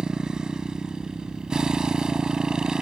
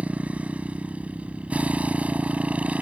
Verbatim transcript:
(no speech)